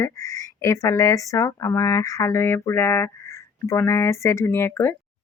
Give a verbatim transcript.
এইফালে চাওক আমাৰ খালৈয়ে পুৰা বনাই আছে ধুনীয়াকৈ।